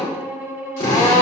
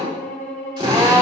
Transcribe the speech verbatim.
(no speech)